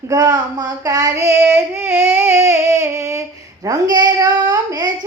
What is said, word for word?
ગમકારે રે રંગે રમે